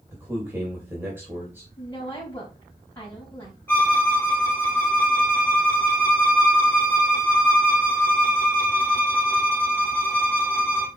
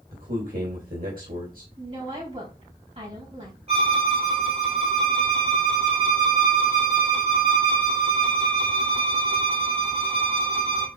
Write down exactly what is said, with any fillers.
The clue came with the next words. No, I won't. I don't like it.